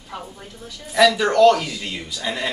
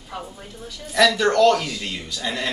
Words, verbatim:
Probably delicious. And they're all easy to use. And, and